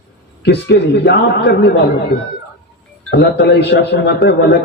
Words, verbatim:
किसके लिए? याद करने वालों के लिए। अल्लाह ताला इरशाद फरमाता है